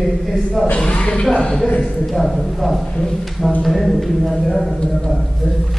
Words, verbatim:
è stato rispettato ed è rispettato di fatto, mantenendo quindi inalterata quella parte,